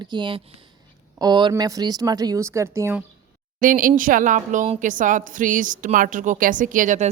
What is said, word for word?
किए हैं और मैं फ्रीज़ टमाटर यूज़ करती हूँ। दिन इंशाल्लाह आप लोगों के साथ फ्रीज़ टमाटर को कैसे किया जाता है